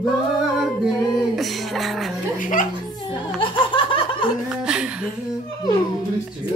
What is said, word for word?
birthday, Lisa. Happy birthday.